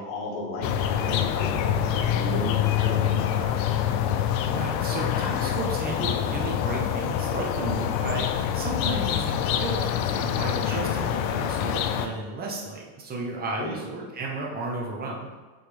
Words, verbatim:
all the light and move through. So telescopes can do really great things like the moon, but sometimes it's difficult to find just enough telescope and in less light so your eyes or camera aren't overwhelmed.